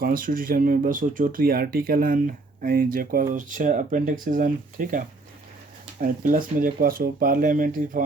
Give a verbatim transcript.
Constitution में ॿ सौ चोटीह आर्टिकल आहिनि ऐं जेको आहे छह अपेंडिक्सिस आहिनि, ठीकु आहे। ऐं प्लस में जेको आहे सो पार्लियामेंट्री